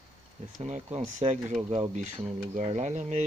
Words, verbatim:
Você não consegue jogar o bicho no lugar lá, ele é meio